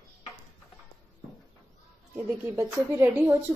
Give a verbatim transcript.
ये देखिए बच्चे भी रेडी हो चुके